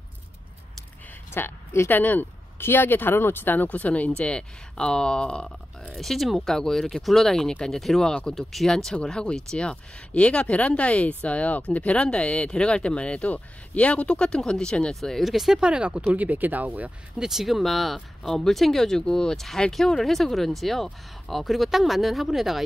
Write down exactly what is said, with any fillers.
자, 일단은 귀하게 다뤄놓지도 않고서는 이제 어 시집 못 가고 이렇게 굴러다니니까 이제 데려와 갖고 또 귀한 척을 하고 있지요. 얘가 베란다에 있어요. 근데 베란다에 데려갈 때만 해도 얘하고 똑같은 컨디션이었어요. 이렇게 세팔해 갖고 돌기 몇 개 나오고요. 근데 지금 막 어 물 챙겨주고 잘 케어를 해서 그런지요. 어 그리고 딱 맞는 화분에다가